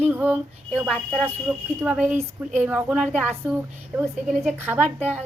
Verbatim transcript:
হোক এবং বাচ্চারা সুরক্ষিতভাবে এই স্কুল এই অঙ্গনওয়াড়িতে আসুক এবং সেখানে যে খাবার দেয়